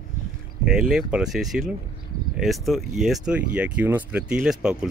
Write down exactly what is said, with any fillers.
L, por así decirlo, esto y esto, y aquí unos pretiles para ocultar